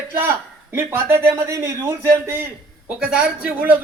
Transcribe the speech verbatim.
ఎట్లా మీ పద్ధతి ఏమది, మీ రూల్స్ ఏంటి? ఒకసారి ఊళ్ళో